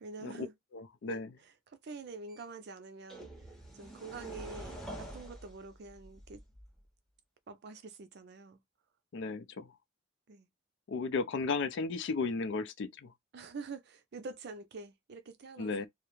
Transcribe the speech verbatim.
왜냐면 음 그쵸. 네. 카페인에 민감하지 않으면 좀 건강에 나쁜 것도 모르고 그냥 이렇게 맛마실 수 있잖아요. 네 그쵸. 네. 오히려 건강을 챙기시고 있는 걸 수도 있죠. 의도치 않게 이렇게 태어나서 네.